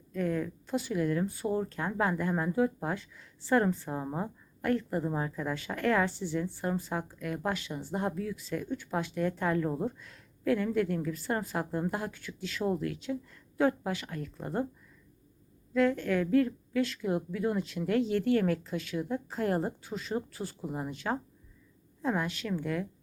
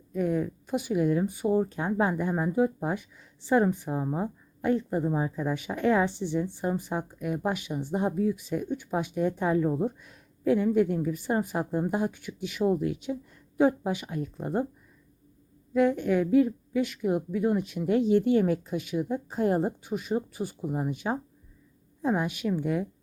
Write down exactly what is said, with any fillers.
e, fasulyelerim soğurken ben de hemen dört baş sarımsağımı ayıkladım arkadaşlar. Eğer sizin sarımsak e, başlarınız daha büyükse üç baş da yeterli olur. Benim dediğim gibi sarımsaklarım daha küçük diş olduğu için dört baş ayıkladım. Ve e, bir beş kiloluk bidon içinde yedi yemek kaşığı da kayalık turşuluk tuz kullanacağım. Hemen şimdi